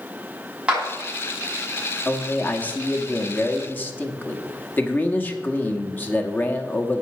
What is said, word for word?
Only I see it again very distinctly. The greenish gleams that ran over